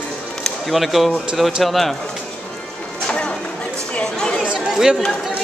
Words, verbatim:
Do you want to go to the hotel now? Well, that's the end. We have.